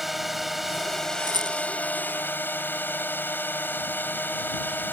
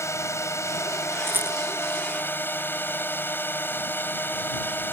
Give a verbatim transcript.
(no speech)